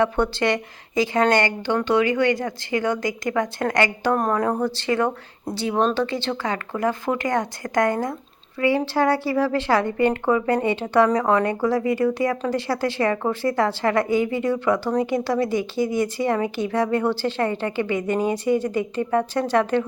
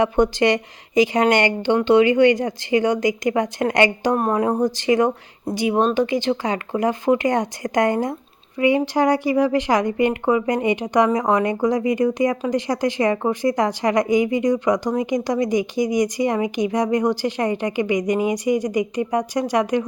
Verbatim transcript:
Cup হচ্ছে এখানে একদম তৈরি হয়ে যাচ্ছিল। দেখতে পাচ্ছেন একদম মনে হচ্ছিল জীবন্ত কিছু কাঠগোলাপ ফুটে আছে, তাই না? ফ্রেম ছাড়া কিভাবে শাড়ি পেন্ট করবেন এটা তো আমি অনেকগুলো ভিডিওতেই আপনাদের সাথে শেয়ার করছি। তাছাড়া এই ভিডিওর প্রথমে কিন্তু আমি দেখিয়ে দিয়েছি আমি কিভাবে হচ্ছে শাড়িটাকে বেঁধে নিয়েছি। এই যে দেখতে পাচ্ছেন, যাদের